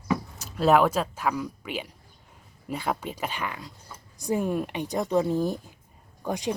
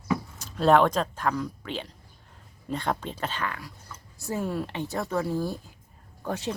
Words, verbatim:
แล้วจะทำเปลี่ยนนะคะเปลี่ยนกระถางซึ่งไอ้เจ้าตัวนี้ก็เช่น